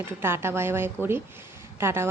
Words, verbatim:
একটু tata bye bye করি। Tata.